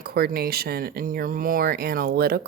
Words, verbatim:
coordination and you're more analytical